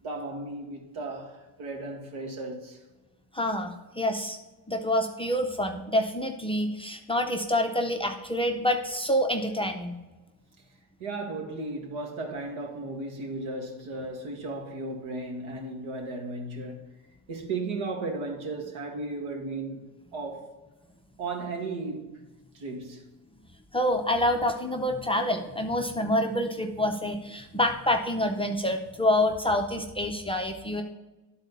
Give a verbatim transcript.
The Mummy with the Brendan Fraser's. Ah, yes, that was pure fun. Definitely not historically accurate, but so entertaining. Yeah, totally. It was the kind of movies you just uh, switch off your brain and enjoy the adventure. Speaking of adventures, have you ever been off on any trips? Oh, I love talking about travel. My most memorable trip was a backpacking adventure throughout Southeast Asia. If you